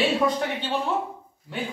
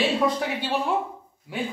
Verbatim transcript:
Main ফোর্সটাকে কি বলবো? Main